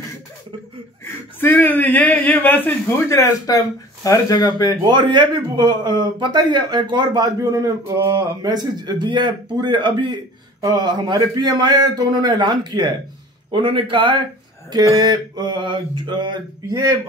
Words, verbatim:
Seriously ये ये message गूंज रहा है इस टाइम हर जगह पे। और ये भी पता ही है, एक और बात भी उन्होंने मैसेज दिया है पूरे। अभी आ, हमारे पीएम आए हैं तो उन्होंने ऐलान किया है, उन्होंने कहा है कि ये